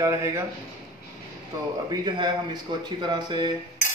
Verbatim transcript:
क्या रहेगा। तो अभी जो है हम इसको अच्छी तरह से